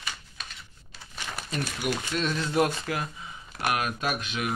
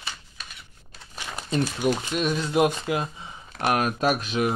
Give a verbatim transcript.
инструкция звездовская, а также